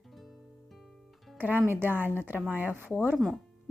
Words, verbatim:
Крем ідеально тримає форму,